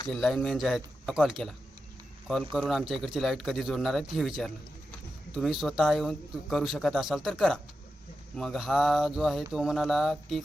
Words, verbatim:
जे लाईनमॅन जे आहेत कॉल केला. कॉल करून आमच्या इकडची लाईट कधी जोडणार आहेत हे विचारलं. तुम्ही स्वतः येऊन करू शकत असाल तर करा. मग हा जो आहे तो म्हणाला की